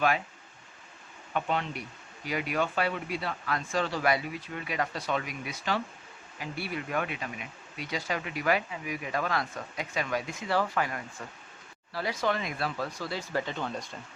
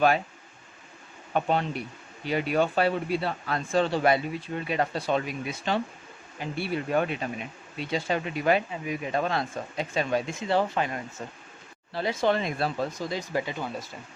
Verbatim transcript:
y upon d. Here d of y would be the answer or the value which we will get after solving this term, and d will be our determinant. We just have to divide and we will get our answer, x and y. This is our final answer. Now let's solve an example so that it's better to understand.